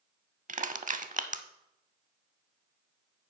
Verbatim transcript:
(no speech)